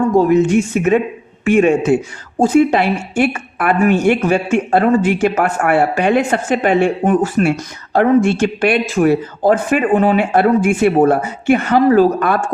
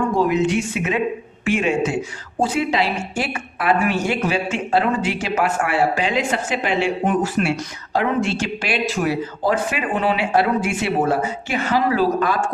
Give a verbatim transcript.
गोविल जी cigarette P रहे थे। उसी टाइम एक आदमी एक व्यक्ति अरुण जी के पास आया। पहले सबसे पहले उसने अरुण जी के पैर छुए और फिर उन्होंने अरुण जी से बोला कि हम लोग आपको